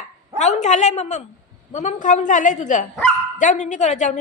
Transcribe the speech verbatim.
खाऊन झालंय मम्मम मम्मम खाऊन झालंय तुझं. जाऊ निन्नी करा जाऊ.